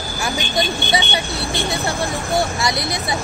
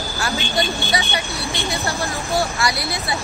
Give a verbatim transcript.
आंबेडकर हितासाठी इथे हे सर्व लोक आलेलेच आहेत.